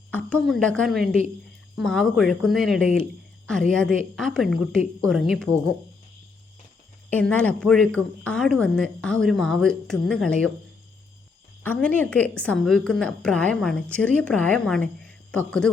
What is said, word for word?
അപ്പം ഉണ്ടാക്കാൻ വേണ്ടി മാവ് കുഴക്കുന്നതിനിടയിൽ അറിയാതെ ആ പെൺകുട്ടി ഉറങ്ങിപ്പോകും. എന്നാൽ അപ്പോഴേക്കും ആട് വന്ന് ആ ഒരു മാവ് തിന്നു കളയും. അങ്ങനെയൊക്കെ സംഭവിക്കുന്ന പ്രായമാണ്, ചെറിയ പ്രായമാണ്. പക്വത